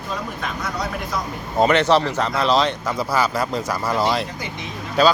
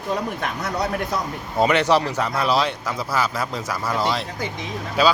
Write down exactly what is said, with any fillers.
ตัวละหมื่นสามห้าร้อยไม่ได้ซ่อมพี่อ๋อไม่ได้ซ่อมหมื่นสามห้าร้อยตามสภาพนะครับหมื่นสามห้าร้อยยังติดนี้อยู่นะแต่ว่า